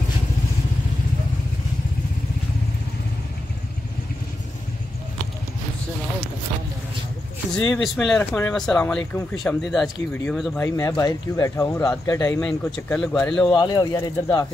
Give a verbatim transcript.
जी बिस्मिल्लाहिर्रहमानिर्रहीम, अस्सलाम वालेकुम, खुश आमदीद आज की वीडियो में। तो भाई मैं बाहर क्यों बैठा हूँ, रात का टाइम है, इनको चक्कर लगवा रहे लो वाले हो यार, इधर